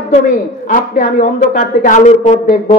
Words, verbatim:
মাধ্যমে আপনি আমি অন্ধকার থেকে আলোর পথ দেখব।